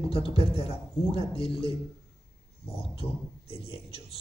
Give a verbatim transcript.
buttato per terra una delle moto degli Angels.